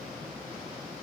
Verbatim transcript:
(no speech)